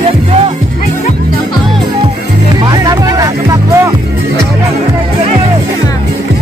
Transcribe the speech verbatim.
Mantap kita, tumakbo.